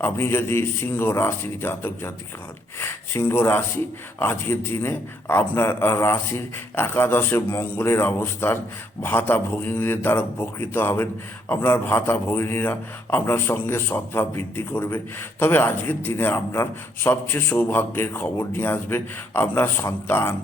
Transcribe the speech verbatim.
আপনি যদি সিংহ রাশির জাতক জাতিকা হন, সিংহ রাশি আজকের দিনে আপনার রাশির একাদশে মঙ্গলের অবস্থান, ভাতা ভগিনীদের দ্বারা উপকৃত হবেন। আপনার ভাতা ভগিনীরা আপনার সঙ্গে সদ্ভাব বৃদ্ধি করবে। তবে আজকের দিনে আপনার সবচেয়ে সৌভাগ্যের খবর নিয়ে আসবে আপনার সন্তান।